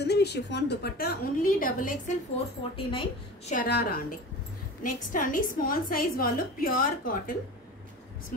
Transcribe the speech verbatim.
ఇది chiffon dupatta only double XL four forty nine sharara అండి. Next అండి స్మాల్ సైజ్ వాళ్ళు ప్యూర్ కాటన్